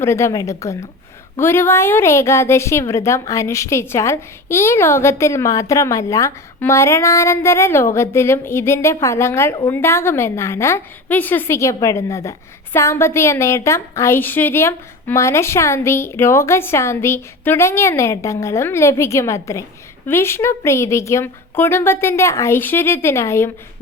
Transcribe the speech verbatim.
വ്രതമെടുക്കുന്നു. ഗുരുവായൂർ ഏകാദശി വ്രതം അനുഷ്ഠിച്ചാൽ ഈ ലോകത്തിൽ മാത്രമല്ല മരണാനന്തര ലോകത്തിലും ഇതിൻ്റെ ഫലങ്ങൾ ഉണ്ടാകുമെന്നാണ് വിശ്വസിക്കപ്പെടുന്നത്. സാമ്പത്തിക നേട്ടം, ഐശ്വര്യം, മനഃശാന്തി, രോഗശാന്തി തുടങ്ങിയ നേട്ടങ്ങളും ലഭിക്കുമത്രേ. വിഷ്ണു പ്രീതിക്കും കുടുംബത്തിൻ്റെ ഐശ്വര്യത്തിനായും